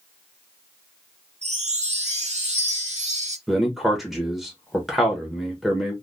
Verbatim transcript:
With any cartridges or powder, may, there may